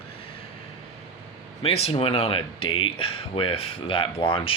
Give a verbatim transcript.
Mason went on a date with that blonde